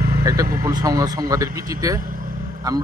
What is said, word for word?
একটা গোপন সংবাদের ভিত্তিতে